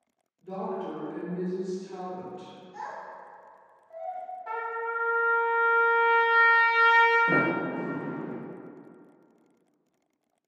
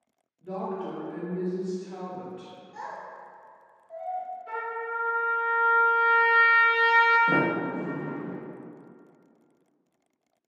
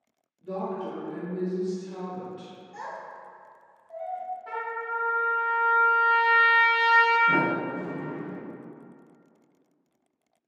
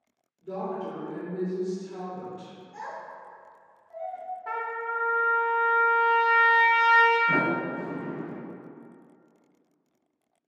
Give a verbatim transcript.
Doctor and Missus Talbot.